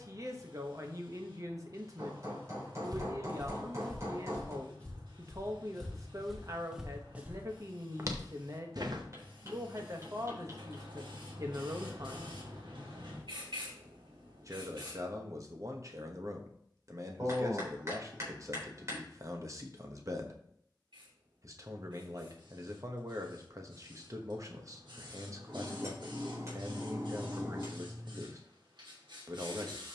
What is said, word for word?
Years ago, I knew Indians intimately who were nearly a hundred years old, who told me that the stone arrowhead had never been used in their day, nor had their fathers used it in their own time. Jedi Savon was the one chair in the room. The man whose oh. guest had rashly consented to be found a seat on his bed. His tone remained light, and as if unaware of his presence, she stood motionless, her hands clasped roughly, and hanging down from her to his fingers. But already,